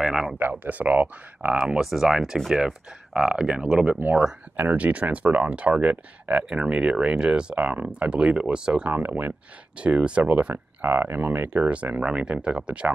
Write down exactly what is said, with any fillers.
and I don't doubt this at all, um, was designed to give, uh, again, a little bit more energy transferred on target at intermediate ranges. Um, I believe it was SOCOM that went to several different uh, ammo makers, and Remington took up the challenge